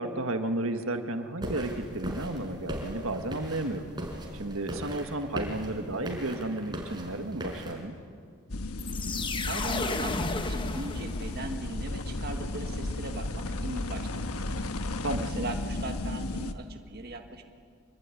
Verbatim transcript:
Parkta hayvanları izlerken hangi hareketleri ne anlama geldiğini bazen anlayamıyorum. Şimdi sen olsan hayvanları daha iyi gözlemlemek için nereden başlardın? Hayvanların anlattıkları beden diline ve çıkardıkları seslere bakmak iyi başlar. Mesela kuşlar kanatlarını açıp yere yaklaşık